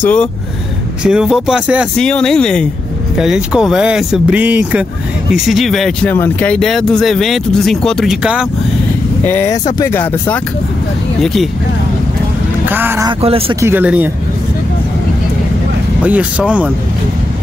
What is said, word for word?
Sou. Se não for pra ser assim, eu nem venho. Que a gente conversa, brinca e se diverte, né, mano? Que a ideia dos eventos, dos encontros de carro é essa pegada, saca? E aqui. Caraca, olha essa aqui, galerinha. Olha só, mano.